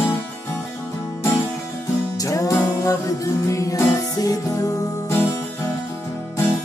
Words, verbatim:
जाओ अब दुनिया से दूर।